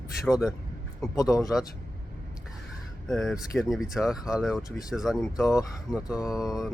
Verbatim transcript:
w środę podążać w Skierniewicach, ale oczywiście zanim to, no to